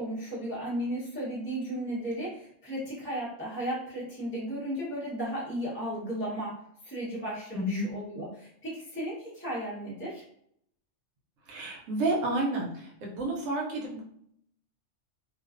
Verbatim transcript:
olmuş oluyor. Annenin söylediği cümleleri pratik hayatta, hayat pratiğinde görünce böyle daha iyi algılama süreci Hı başlamış hı. oluyor. Peki senin hikâyen nedir? Ve aynen, e, bunu fark edip